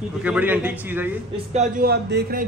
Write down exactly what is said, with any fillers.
Okay, बड़ी antique चीज है ये। इसका जो आप देख रहे हैं